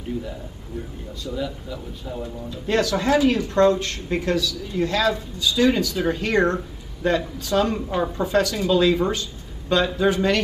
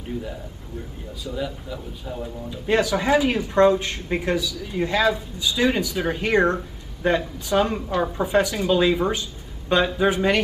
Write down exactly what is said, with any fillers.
do that. Yeah, so that, that was how I wound up. Yeah, so how do you approach, because you have students that are here that some are professing believers, but there's many